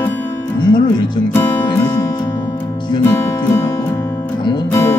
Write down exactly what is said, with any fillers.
정말로 열정적이고 에너지 넘치고 기강이 또 뛰어나고 강원도